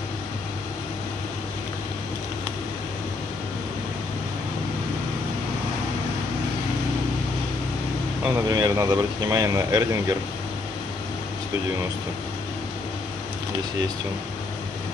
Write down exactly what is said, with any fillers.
Ну, например, надо обратить внимание на Эрдингер сто девяносто. Здесь есть он.